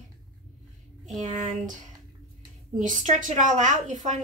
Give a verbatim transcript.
And when you stretch it all out, you find